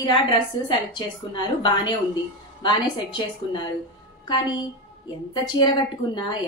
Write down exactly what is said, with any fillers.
తీరా dress select చేసుకున్నారు, బానే ఉంది, బానే సెట్ చేసుకున్నారు. కానీ ఎంత చీర కట్టుకున్నా